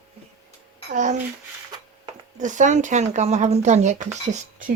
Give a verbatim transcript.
Um, the sound tangram I haven't done yet because it's just too